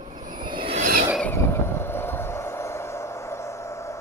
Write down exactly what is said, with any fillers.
(no speech)